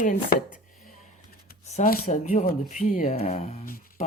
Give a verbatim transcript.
vingt-sept. Ça, ça dure depuis... Euh,